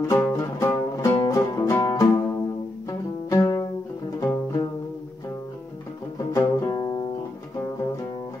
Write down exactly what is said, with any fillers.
(no speech)